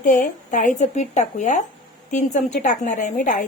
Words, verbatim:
ते डाळीचं पीठ टाकूया. तीन चमचे टाकणार आहे मी डाळी